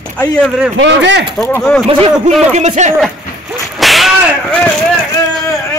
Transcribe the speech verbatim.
Ay, Andre. Okay. Masih aku pun makin masih.